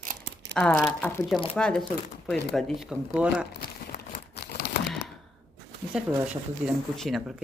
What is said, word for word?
ah, appoggiamo qua, adesso poi ribadisco ancora, mi sa che l'ho lasciato dire in cucina perché